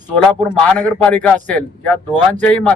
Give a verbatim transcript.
सोलापूर महानगरपालिका असेल, या दोघांच्याही